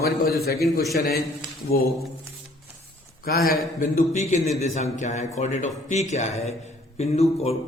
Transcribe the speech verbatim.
हमारे पास जो second question है वो क्या है, बिंदु P के निर्देशांक क्या है, कोऑर्डिनेट ऑफ P क्या है, बिंदु